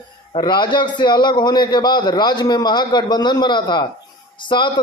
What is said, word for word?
राजग से अलग होने के बाद राज्य में महागठबंधन बना था। सात